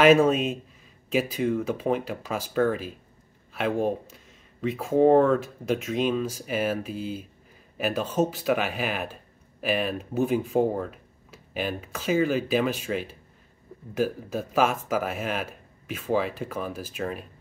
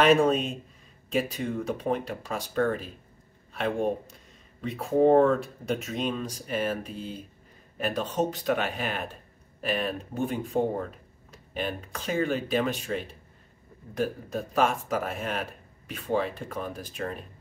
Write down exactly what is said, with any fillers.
finally get to the point of prosperity, I will record the dreams and the and the hopes that I had, and moving forward, and clearly demonstrate the the thoughts that I had before I took on this journey.